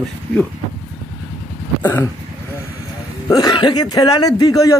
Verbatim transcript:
किथे लाने दी को